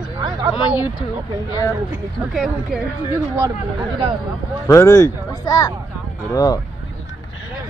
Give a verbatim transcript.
I'm on YouTube. Okay, yeah. Okay, who cares? You're the water boy. Get out. Freddie. What's up? What up?